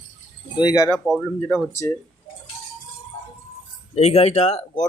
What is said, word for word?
তো এই গাড়িটার প্রবলেম যেটা হচ্ছে, এই গাড়িটা